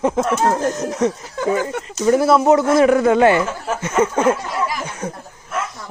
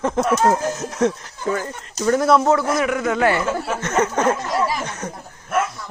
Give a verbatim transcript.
ഇവിടുന്ന് കമ്പ് കൊടുക്കുന്നു ഇടരുതല്ലേ?